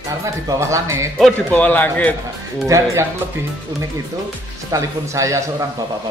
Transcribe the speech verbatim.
Karena di bawah langit. Oh, di bawah langit. Dan yang lebih unik itu, sekalipun saya seorang bapak-bapak